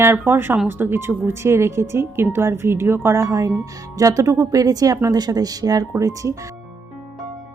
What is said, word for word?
তারপর সমস্ত কিছু গুছিয়ে রেখেছি, কিন্তু আর ভিডিও করা হয়নি। যতটুকু পেরেছি আপনাদের সাথে শেয়ার করেছি।